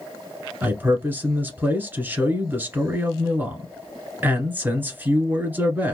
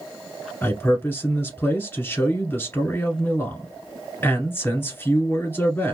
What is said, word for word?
I purpose in this place to show you the story of Milon, and since few words are best,